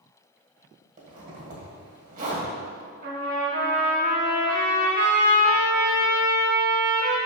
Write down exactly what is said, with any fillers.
(no speech)